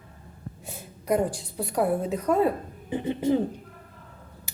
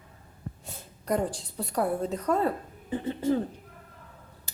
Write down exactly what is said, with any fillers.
Коротше, спускаю, видихаю.